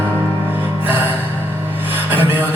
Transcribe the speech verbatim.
난 알면